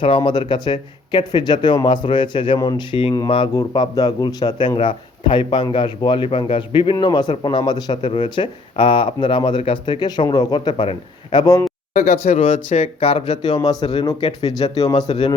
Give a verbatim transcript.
ছাড়াও আমাদের কাছে ক্যাটফিশ জাতীয় মাছ রয়েছে, যেমন শিং, মাগুর, পাবদা, গুলশা, ট্যাংরা, থাই পাঙ্গাস, বোয়ালি পাঙ্গাস, বিভিন্ন মাছের পোনা আমাদের সাথে রয়েছে, আপনারা আমাদের কাছ থেকে সংগ্রহ করতে পারেন। এবং আমাদের কাছে রয়েছে কার্প জাতীয় মাছের রেণু, ক্যাটফিশ জাতীয় মাছের রেণু